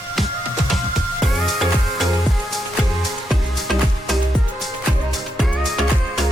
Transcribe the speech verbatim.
(no speech)